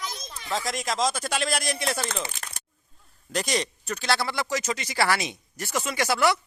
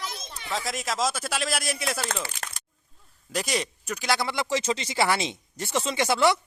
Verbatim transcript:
बकरी का। बहुत अच्छे, ताली बजा दीजिए इनके लिए सभी लोग। देखिए चुटकुला का मतलब कोई छोटी सी कहानी जिसको सुन के सब लोग